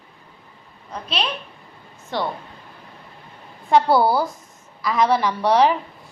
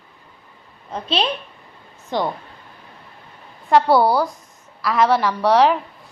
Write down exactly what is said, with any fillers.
Okay, so suppose I have a number